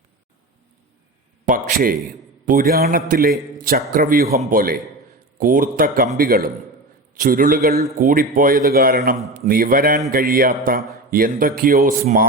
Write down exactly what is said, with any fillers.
പക്ഷേ പുരാണത്തിലെ ചക്രവ്യൂഹം പോലെ കൂർത്ത കമ്പികളും ചുരുളുകൾ കൂടിപ്പോയത് കാരണം നിവരാൻ കഴിയാത്ത എന്തൊക്കെയോ സ്മാ